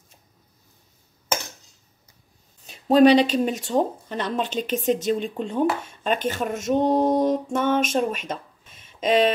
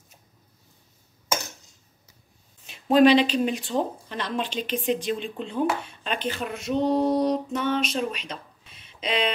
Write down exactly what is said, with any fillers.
المهم انا كملتهم، انا عمرت لي كيسات ديالي كلهم، راه كيخرجوا اثناش وحده. أه